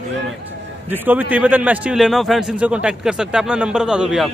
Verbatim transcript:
जिसको भी Tibetan mastiff लेना हो फ्रेंड्स इनसे कांटेक्ट कर सकते हैं। अपना नंबर बता दो भैया आप।